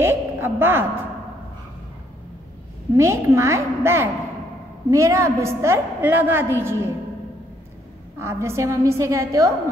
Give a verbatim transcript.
Take a bath. Make my bed. मेरा बिस्तर लगा दीजिए। आप जैसे मम्मी से कहते हो